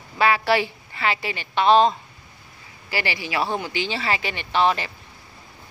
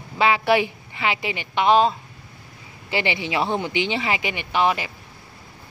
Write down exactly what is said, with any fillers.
ba cây, hai cây này to. Cây này thì nhỏ hơn một tí nhưng hai cây này to đẹp.